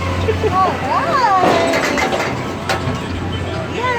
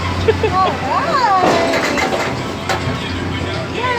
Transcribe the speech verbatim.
Alright.